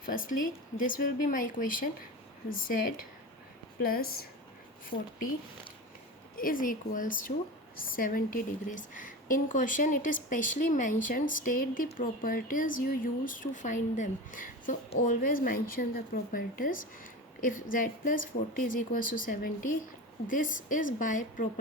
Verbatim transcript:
Firstly, this will be my equation. Z plus forty is equals to seventy degrees. In question it is specially mentioned, state the properties you use to find them. So always mention the properties. If Z plus forty is equals to seventy, this is by property.